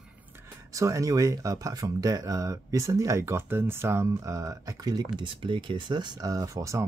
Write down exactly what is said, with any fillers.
So anyway, apart from that, uh, recently I gotten some uh, acrylic display cases uh, for some